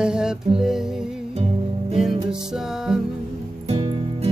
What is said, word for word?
I have played in the sun.